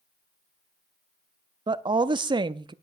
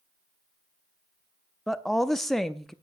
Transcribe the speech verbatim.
But all the same, you could